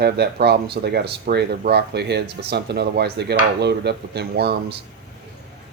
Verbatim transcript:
have that problem, so they got to spray their broccoli heads with something, otherwise they get all loaded up with them worms.